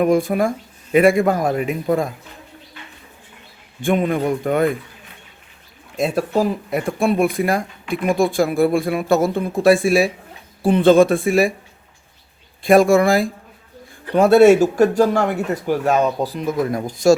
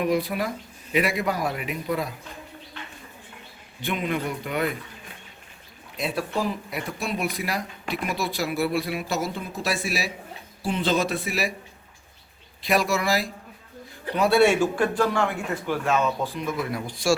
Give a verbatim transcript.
বলছো না এটা কি বাংলা রিডিং পড়া? যমুনা বলতে হয়। এতক্ষণ এতক্ষণ বলছি না ঠিক মতো উচ্চারণ করে বলছিলাম, তখন তুমি কোথায় ছিলে, কোন জগতে ছিলে খেয়াল করো নাই? তোমাদের এই দুঃখের জন্য আমি গীতা স্কুলে যাওয়া পছন্দ করি না, বুঝছো?